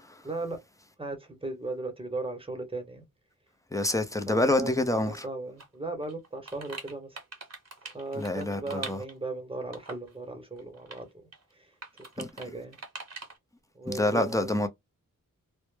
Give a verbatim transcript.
لا لا، قاعد في البيت بقى دلوقتي بيدور على شغل تاني يعني. يا ساتر، ده بقاله قد كده يا عمر؟ صعبة يعني. لا بقاله بتاع شهر كده مثلا. لا اله الا الله. عمالين بقى بندور على حل، بندور على شغل مع بعض ونشوف كام حاجة يعني. ده لا ده ده